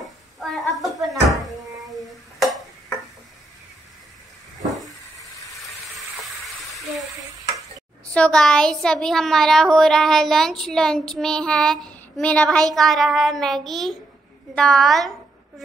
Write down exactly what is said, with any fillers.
और अब बना रहे हैं ये। सो गाइस अभी हमारा हो रहा है लंच। लंच में है मेरा भाई खा रहा है मैगी, दाल,